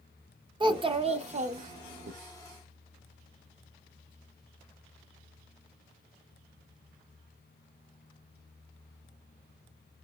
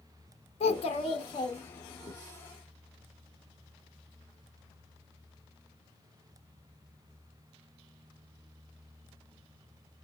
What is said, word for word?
everything.